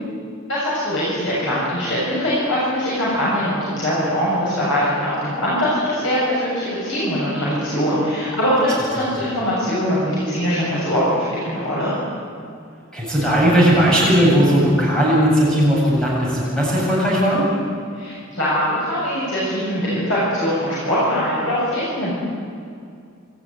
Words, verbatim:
Das hast du richtig erkannt. In Städten bringen öffentliche Kampagnen und soziale Normen große Erreichungen auf den Land. Da sind es eher persönliche Beziehungen und Traditionen. Aber auch das Zugang zu Informationen und medizinischer Versorgung spielt eine Rolle. Kennst du da irgendwelche Beispiele, wo so lokale Initiativen auf dem Land besonders erfolgreich waren? Klar, lokale Initiativen mit Interaktion von Sportvereinen oder auch Kirchen